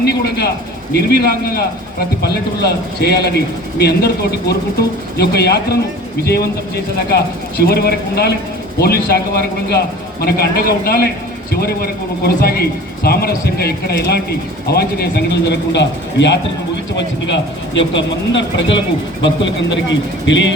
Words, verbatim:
అన్ని కూడా నిర్విరాంగంగా ప్రతి పల్లెటూరులో చేయాలని మీ అందరితోటి కోరుకుంటూ ఈ యొక్క యాత్రను విజయవంతం చేసేదాకా చివరి వరకు ఉండాలి. పోలీస్ శాఖ వారికి కూడా మనకు అండగా ఉండాలి. చివరి వరకు కొనసాగి సామరస్యంగా ఇక్కడ ఎలాంటి అవాంఛనీయ సంఘటనలు జరగకుండా ఈ యాత్రను ముగించవలసిందిగా ఈ యొక్క అందరి ప్రజలకు భక్తులకు అందరికీ తెలియ